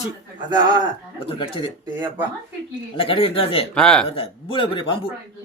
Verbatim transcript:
அதான் கடிச்சது அല്ല கடிச்சு பாம்பு